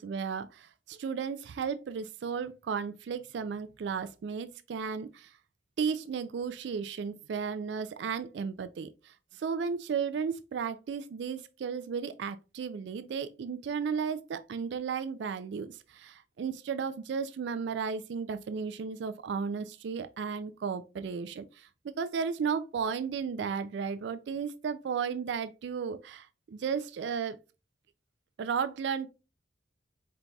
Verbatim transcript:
where students help resolve conflicts among classmates, can teach negotiation, fairness, and empathy. So, when children practice these skills very actively, they internalize the underlying values instead of just memorizing definitions of honesty and cooperation. Because there is no point in that, right? What is the point that you just uh, rote learn